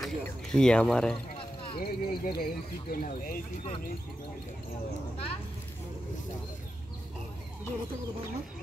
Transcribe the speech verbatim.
ये हमारा है। ये ये जगह एक सीट है ना, एक सीट है, एक सीट है।